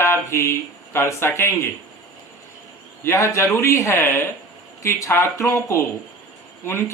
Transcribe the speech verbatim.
भी कर सकेंगे। यह जरूरी है कि छात्रों को उनकी